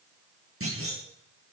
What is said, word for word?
(no speech)